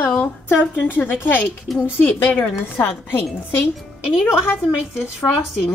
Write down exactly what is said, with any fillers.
So, soaked into the cake. You can see it better in the side of the pan, see? And you don't have to make this frosting